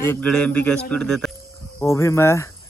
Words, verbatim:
एक डेढ़ M B का स्पीड देता है, वो भी मैं